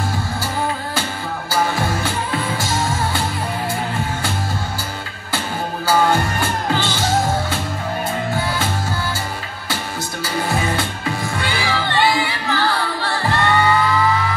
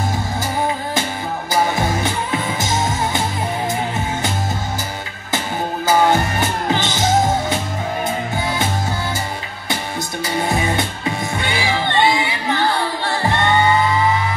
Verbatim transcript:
Mister Minute.